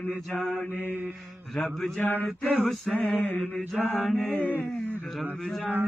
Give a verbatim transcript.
जाने रब जानते हुसैन जाने रब जाने।